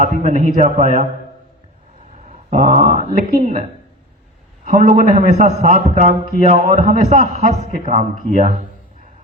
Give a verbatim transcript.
शादी में नहीं जा पाया, आ, लेकिन हम लोगों ने हमेशा साथ काम किया और हमेशा हंस के काम किया।